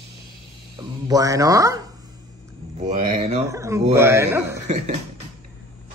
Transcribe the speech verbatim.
Bueno. Bueno. Bueno.